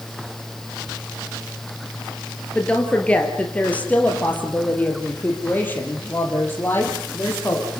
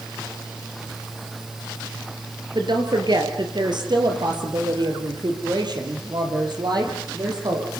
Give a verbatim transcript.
But don't forget that there is still a possibility of recuperation. While there's life, there's hope.